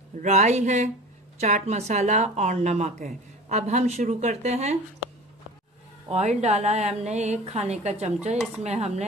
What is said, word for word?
राई है, चाट मसाला और नमक है। अब हम शुरू करते हैं। ऑयल डाला है हमने एक खाने का चमचा, इसमें हमने